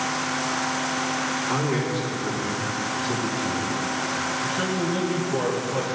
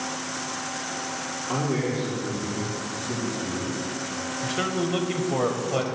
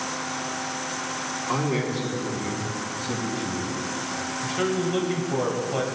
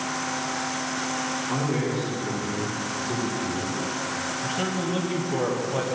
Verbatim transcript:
Oh, yeah, it's a good looking, it's a good tune. I'm sure we're looking for what